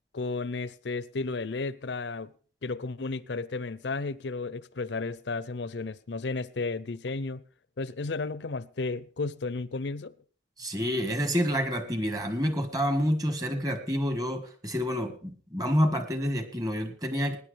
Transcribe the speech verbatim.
con este estilo de letra, quiero comunicar este mensaje, quiero expresar estas emociones, no sé, en este diseño. Entonces, ¿eso era lo que más te costó en un comienzo? Sí, es decir, la creatividad. A mí me costaba mucho ser creativo, yo decir, bueno, vamos a partir desde aquí, ¿no? Yo tenía